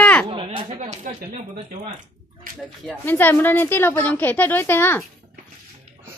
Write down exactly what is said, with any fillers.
mình xài một lần này tí là phải dùng khế thay đuôi thế ha